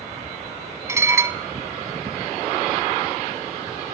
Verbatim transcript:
(no speech)